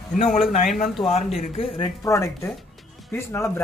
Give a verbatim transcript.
இன்னும் உங்களுக்கு nine month warranty இருக்குது. ரெட் ப்ராடக்ட்டு பீஸ் நல்லா